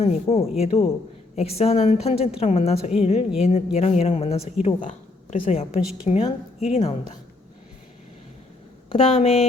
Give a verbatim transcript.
이고 얘도 x 하나는 탄젠트랑 만나서 일, 얘는 얘랑 얘랑 만나서 일로 가. 그래서 약분시키면 일이 나온다. 그 다음에